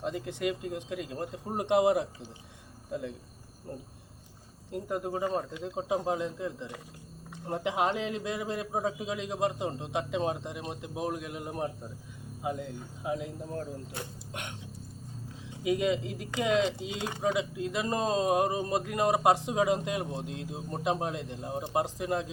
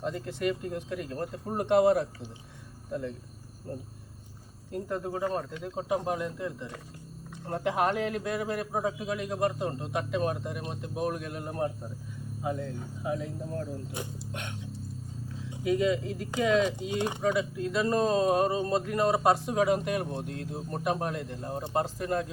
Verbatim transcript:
ಅದಕ್ಕೆ ಸೇಫ್ಟಿಗೋಸ್ಕರ ಹೀಗೆ ಮತ್ತು ಫುಲ್ಲು ಕವರ್ ಆಗ್ತದೆ ತಲೆಗೆ ನೋಡಿ. ಇಂಥದ್ದು ಕೂಡ ಮಾಡ್ತದೆ, ಕೊಟ್ಟಂಪಾಳೆ ಅಂತ ಹೇಳ್ತಾರೆ. ಮತ್ತು ಹಾಳೆಯಲ್ಲಿ ಬೇರೆ ಬೇರೆ ಪ್ರಾಡಕ್ಟ್ಗಳೀಗ ಬರ್ತಾ ಉಂಟು, ತಟ್ಟೆ ಮಾಡ್ತಾರೆ ಮತ್ತು ಬೌಲ್ಗೆಲ್ಲ ಮಾಡ್ತಾರೆ ಹಾಳೆಯಲ್ಲಿ, ಹಾಳೆಯಿಂದ ಮಾಡುವಂಥದ್ದು. ಹೀಗೆ ಇದಕ್ಕೆ ಈ ಪ್ರಾಡಕ್ಟ್ ಇದನ್ನು ಅವರು ಮೊದಲಿನವರ ಪರ್ಸುಗಳು ಅಂತ ಹೇಳ್ಬೋದು. ಇದು ಮುಟ್ಟಂಪಾಳೆ ಇದೆಲ್ಲ ಅವರ ಪರ್ಸಿನಾಗಿ